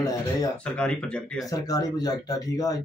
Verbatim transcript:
ਲੈ ਰਹੇ ਆ ਸਰਕਾਰੀ ਪ੍ਰੋਜੈਕਟ ਆ ਸਰਕਾਰੀ ਪ੍ਰੋਜੈਕਟ ਆ ਠੀਕ ਆ।